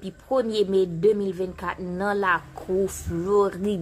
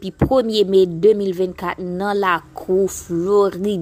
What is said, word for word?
Puis premier mai deux mille vingt-quatre dans la cour Floride